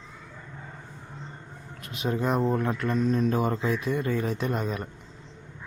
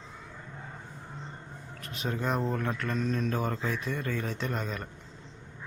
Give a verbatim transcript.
చూసారుగా ఊళ్ళ నట్లన్నీ నిండే వరకు అయితే రొయ్యలు అయితే లాగాలి.